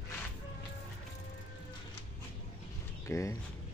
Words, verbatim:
Oke.